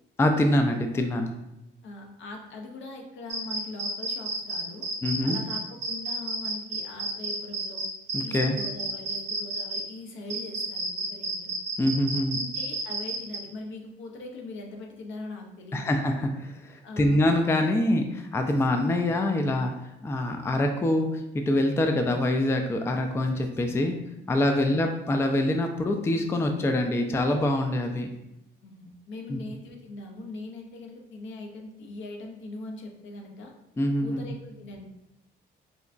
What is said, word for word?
ఆ! తిన్నానండి. తిన్నాను. ఆ! ఆహ్, అది గూడా ఇక్కడ మనకి లోకల్ షాప్స్ కాదు. హుహు. అలా కాకోకుండా మనకి ఆత్రేయపురంలో, okay. East Godavari, west Godavari ఈ సైడ్ చేస్తారు పూతరేకులు. హుహుహు. తింటే అవే తినాలి. మరి మీకు పూతరేకులు మీరెంత పెట్టి తిన్నారో నాకు తెలీదు. ఆ! తిన్నాను కానీ, అది మా అన్నయ్య ఇలా ఆహ్, అరకు ఇటు వెళ్తారు కదా! వైజాగ్, అరకు అని చెప్పేసి అలా వెళ్ళ అలా వెళ్ళినప్పుడు తీసుకొనొచ్చాడండి. చాలా బావుండే అవి. హ్మ్. మేము హ్మ్. నేతివి తిన్నాము. నేనైతే గనక తినే ఐటెమ్ ఈ ఐటెమ్ తిను అని చెప్తే గనక హుహుహు. పూతరేకులు తినండి.